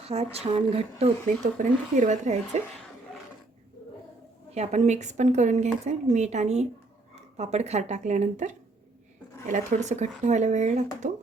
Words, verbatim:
हा छान घट्ट होत नाही तोपर्यंत फिरवत राहायचं. हे आपण मिक्स पण करून घ्यायचं. मीठ आणि पापड खार टाकल्यानंतर याला थोडंसं घट्ट व्हायला वेळ लागतो.